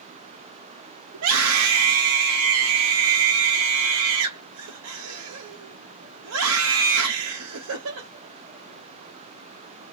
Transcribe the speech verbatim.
(no speech)